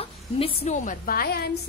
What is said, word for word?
misnomer. Why I am saying